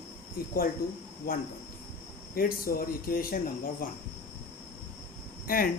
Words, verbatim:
equal to one hundred twenty. It's our equation number one. And